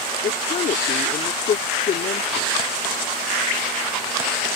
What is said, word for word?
equality in the fifth dimension.